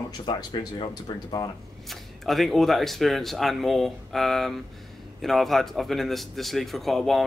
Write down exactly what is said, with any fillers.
How much of that experience are you hoping to bring to Barnet? I think all that experience and more. Um, you know, I've had I've been in this this league for quite a while.